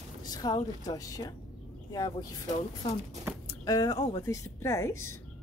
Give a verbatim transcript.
schoudertasje. Ja, word je vrolijk van. Uh, oh, wat is de prijs?